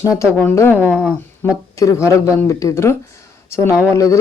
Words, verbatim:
ತಗೊಂಡು ಮತ್ತೆ ತಿರುಗಿ ಹೊರಗೆ ಬಂದುಬಿಟ್ಟಿದ್ರು. ಸೊ ನಾವು ಅಲ್ಲಿದ್ರೆ